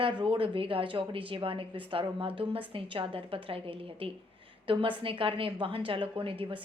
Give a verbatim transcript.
Road વેગા ચોકડી જેવા અનેક વિસ્તારોમાં ધુમ્મસની ચાદર પથરાઈ ગયેલી હતી. ધુમ્મસને કારણે વાહન ચાલકોને દિવસે